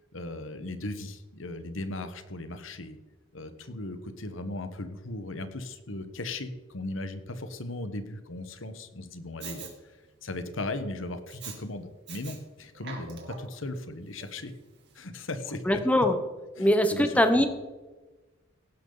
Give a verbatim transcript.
Heu, les devis, heu, les démarches pour les marchés, heu, tout le côté vraiment un peu lourd et un peu s heu, caché qu'on n'imagine pas forcément au début quand on se lance. On se dit: «Bon allez, heu, ça va être pareil, mais je vais avoir plus de commandes». Mais non, les commandes, elles viennent pas toutes seules, faut aller les chercher. Ça c'est Complètement. Mais est-ce c'est que des tu as mis surprises.